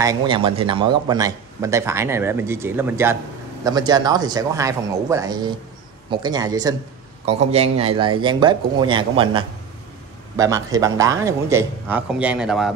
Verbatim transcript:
Thang của nhà mình thì nằm ở góc bên này, bên tay phải này, để mình di chuyển lên bên trên. Lên bên trên đó thì sẽ có hai phòng ngủ với lại một cái nhà vệ sinh. Còn không gian này là gian bếp của ngôi nhà của mình nè. Bề mặt thì bằng đá nha quý anh chị. Ở không gian này là